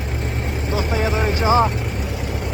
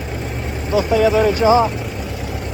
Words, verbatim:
достає до рычага.